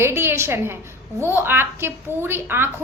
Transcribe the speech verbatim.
radiation है वो आपके पूरी आंखों